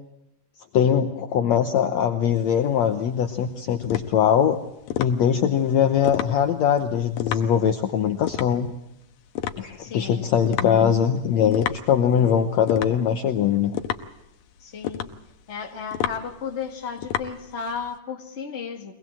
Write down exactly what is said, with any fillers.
tem, um- começa a viver uma vida cem por cento virtual e deixa de viver a rea- realidade, deixa de desenvolver sua comunicação, deixa de Sim, sair de casa, e aí os problemas vão cada vez mais chegando, né? sim. É, é, acaba por deixar de pensar por si mesmo.